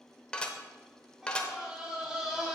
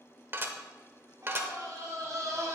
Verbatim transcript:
(no speech)